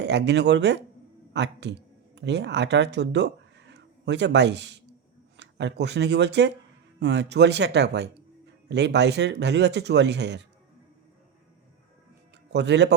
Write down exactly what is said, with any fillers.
একদিনে করবে আটটি, এই আট আর চোদ্দো হয়েছে বাইশ। আর কোশ্চেনে কী বলছে চুয়াল্লিশ হাজার টাকা পায়, তাহলে এই বাইশের ভ্যালু হচ্ছে চুয়াল্লিশ হাজার। কত দিলে